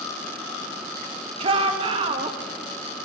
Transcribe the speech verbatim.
Come on!